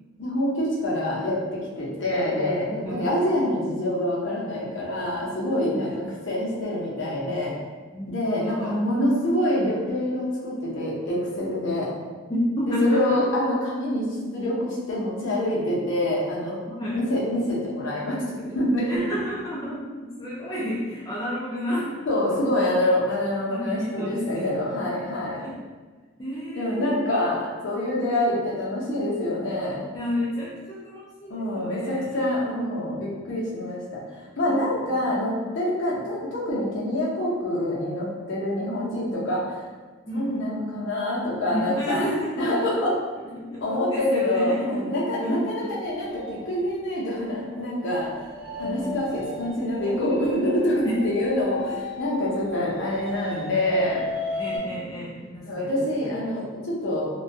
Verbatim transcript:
本拠地からやってきてて、で、やっぱりアジアの事情がわからないから、すごいなんか苦戦してるみたいで、で、なんかものすごいレピュートを作ってて、エクセルで。で、それをあの紙に出力して持ち歩いてて、あの、見せ見せてもらいましたけどね。そう、すごいアナロアナログな人でしたけど、はいはい。でもなんか、そういう出会いって楽しいですよね。うん、めちゃくちゃ、うん、びっくりしました。まあなんか乗ってるか、と、特にケニア航空に乗ってる日本人とか、そうなのかなとか、なんか思ったけど、うん、なか、なかなかね、なんかきっかけないと、な、なんか話しかけ、スカンジナビア航空だとかっていうのも、なんかちょっとあれなんで、そう、私、あの、ちょっと、